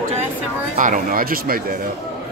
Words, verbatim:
I don't know. I just made that up.